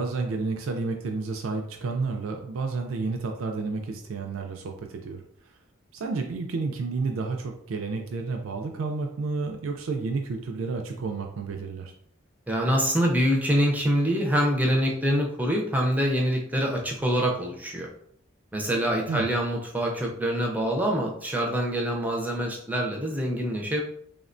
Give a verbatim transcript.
Bazen geleneksel yemeklerimize sahip çıkanlarla, bazen de yeni tatlar denemek isteyenlerle sohbet ediyorum. Sence bir ülkenin kimliğini daha çok geleneklerine bağlı kalmak mı yoksa yeni kültürlere açık olmak mı belirler? Yani, aslında bir ülkenin kimliği hem geleneklerini koruyup hem de yeniliklere açık olarak oluşuyor. Mesela Hımm, İtalyan mutfağı köklerine bağlı ama dışarıdan gelen malzemelerle de zenginleşebiliyor.